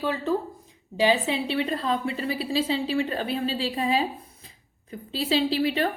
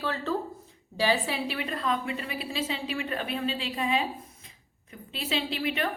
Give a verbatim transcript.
equal to dash centimetre, half metre में कितने centimetre, अभी हमने देखा है फिफ्टी सेंटीमीटर,